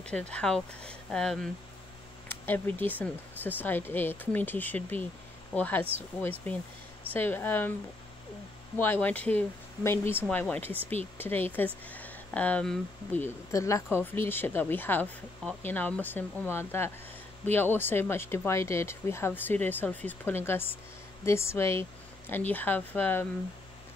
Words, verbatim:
how um, every decent society community should be, or has always been. So um, why I want to main reason why I wanted to speak today, because um, we the lack of leadership that we have in our Muslim Ummah, that we are also much divided. We have pseudo Salafis pulling us this way, and you have um,